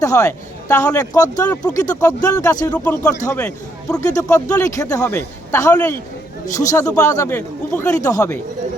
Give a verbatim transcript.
হয় তাহলে কদ্দল প্রকৃত কদ্দল গাছে রোপণ করতে হবে, প্রকৃত কদ্দলই খেতে হবে, তাহলেই সুস্বাদু পাওয়া যাবে, উপকারিত হবে।